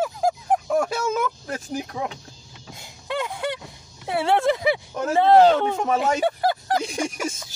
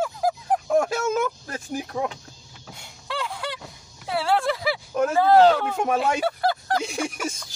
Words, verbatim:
Oh, hell no. That's Negro. That's, oh, that's no. Me from my life.